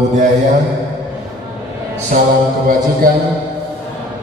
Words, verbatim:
budaya, salam kebajikan,